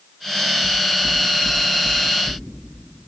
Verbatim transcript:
(no speech)